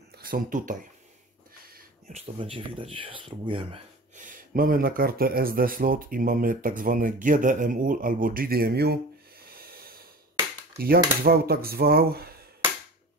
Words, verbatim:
są tutaj. Nie wiem, czy to będzie widać, spróbujemy. Mamy na kartę S D slot i mamy tak zwany G D M U albo G D M U. Jak zwał, tak zwał.